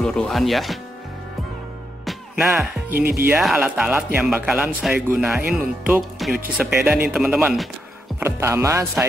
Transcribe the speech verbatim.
keseluruhan ya. Nah, ini dia alat-alat yang bakalan saya gunain untuk nyuci sepeda nih teman-teman. Pertama, saya